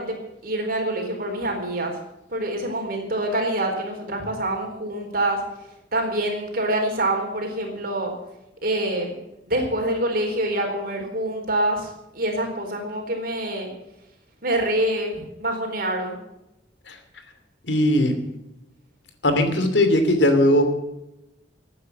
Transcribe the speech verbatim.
irme al colegio por mis amigas, por ese momento de calidad que nosotras pasábamos juntas, también que organizábamos, por ejemplo, eh, después del colegio ir a comer juntas y esas cosas como que me, me re bajonearon. Y a mí incluso te diría que ya luego